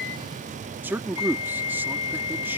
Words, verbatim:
Certain groups sought the headship.